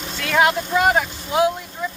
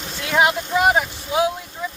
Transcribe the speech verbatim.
See how the product slowly drips